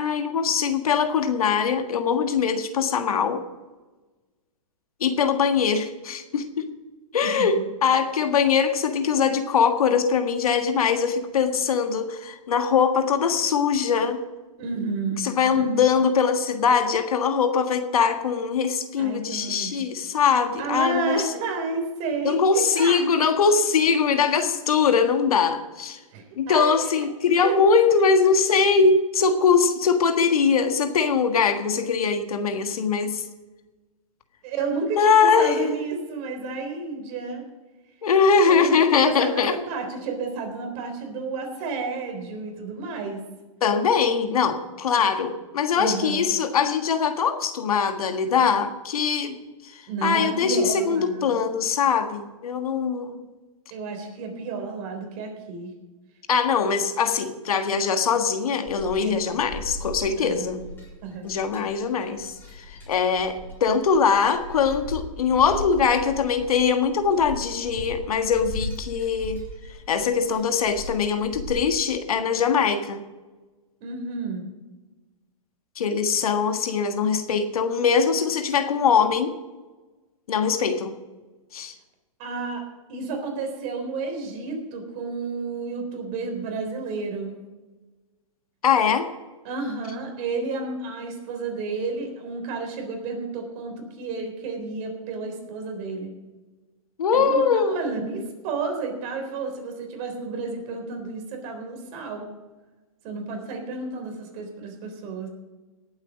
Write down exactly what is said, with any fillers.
Ai, não consigo. Pela culinária, eu morro de medo de passar mal. E pelo banheiro. Ah, porque o banheiro que você tem que usar de cócoras pra mim já é demais. Eu fico pensando na roupa toda suja, que você Uhum. vai andando pela cidade e aquela roupa vai estar com um Ai, respingo de xixi, sabe? Ai, não ai, consigo. ai, Não sei. consigo, não consigo, me dá gastura, não dá. Então, assim, queria muito, mas não sei se eu, cons- se eu poderia. Você tem um lugar que você queria ir também, assim, mas. Eu nunca tinha pensado nisso, mas a Índia. Eu não tinha pensado nessa parte, eu tinha pensado na parte do assédio e tudo mais. Também, não, claro. Mas eu acho que Aham. isso a gente já tá tão acostumada a lidar que. Não, Ah, é eu deixo em pior segundo lá. plano, sabe? Eu não. Eu acho que é pior lá do que aqui. Ah, não, mas assim, pra viajar sozinha, eu não iria jamais, com certeza. Aham. Aham. Jamais, jamais. É, tanto lá quanto em outro lugar que eu também teria muita vontade de ir, mas eu vi que essa questão do assédio também é muito triste, é na Jamaica. Uhum. Que eles são assim, eles não respeitam, mesmo se você tiver com um homem, não respeitam. Ah, isso aconteceu no Egito com um youtuber brasileiro. Ah, é? Aham, ele e a, a esposa dele, um cara chegou e perguntou quanto que ele queria pela esposa dele. Ele falou, não, ela é minha Hum, esposa e tal. E falou, se você estivesse no Brasil perguntando isso, você tava no sal. Você não pode sair perguntando essas coisas para as pessoas.